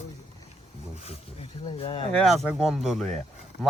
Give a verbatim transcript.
আছে গন্ধ লইয়া